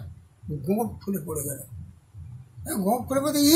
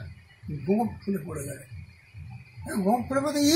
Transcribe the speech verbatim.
গোঁফ ফুলে পড়ে গেল। গোঁফ ফুলে পড়ে